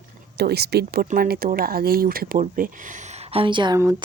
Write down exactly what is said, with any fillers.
তো speed boat মানে তো ওরা আগেই উঠে পড়বে। আমি যাওয়ার মধ্যে